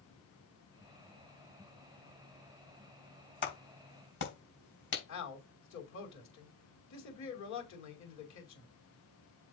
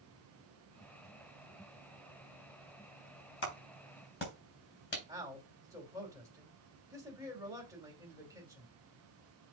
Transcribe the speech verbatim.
Alf, still protesting, disappeared reluctantly into the kitchen.